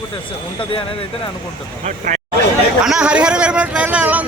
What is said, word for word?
ఉంటుంది అనేది అయితే నేను అనుకుంటున్నాను. అన్న హరిహర వీరమల్లు ట్రైలర్ ఎలా ఉంది?